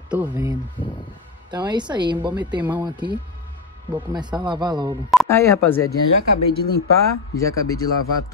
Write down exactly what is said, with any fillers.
Tô vendo. Então é isso aí, vou meter mão aqui. Vou começar a lavar logo. Aí, rapaziadinha, já acabei de limpar, já acabei de lavar